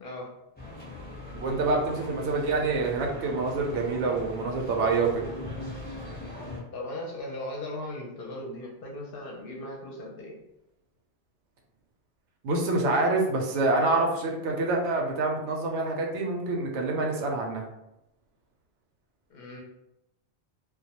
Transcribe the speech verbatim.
اه. وانت بقى بتمشي في المسافه دي، يعني هناك مناظر جميله ومناظر طبيعيه وكده. طب انا سؤال، لو عايز اروح اعمل التجارب دي محتاج مثلا اجيب معايا فلوس قد ايه؟ بص مش عارف، بس انا اعرف شركه كده بتاع بتنظم هي الحاجات دي، ممكن نكلمها نسال عنها. امم